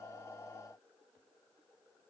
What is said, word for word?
(no speech)